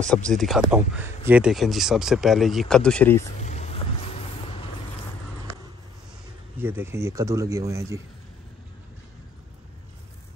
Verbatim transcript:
सब्ज़ी दिखाता हूँ। ये देखें जी, सबसे पहले ये कद्दू शरीफ, ये देखें ये कद्दू लगे हुए हैं जी।